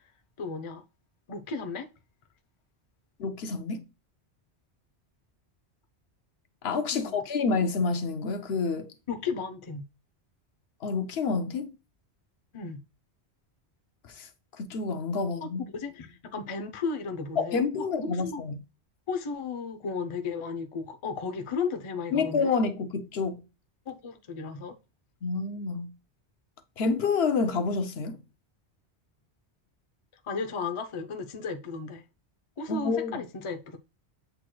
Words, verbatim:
또 뭐냐? 로키 산맥? 로키 산맥? 아, 혹시 음, 거기 말씀하시는 거예요? 그, 로키 마운틴. 아, 로키 마운틴? 음. 그쪽 안 가봐서. 아, 그 뭐지? 약간 밴프 이런 데 어, 모르세요? 호, 밴프는 호수, 가봤어요. 호수공원 되게 많이 있고, 어, 거기 그런 데 되게 많이 가던데? 국립공원 있고 그쪽. 호수 쪽이라서. 아, 밴프는 가보셨어요? 아니요, 저 안 갔어요. 근데 진짜 예쁘던데. 호수 오, 색깔이 진짜 예쁘던데.